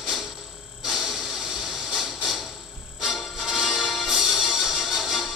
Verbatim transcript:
(no speech)